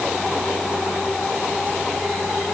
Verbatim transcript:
(no speech)